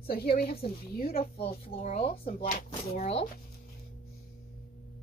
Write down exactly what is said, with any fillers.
So here we have some beautiful floral, some black floral.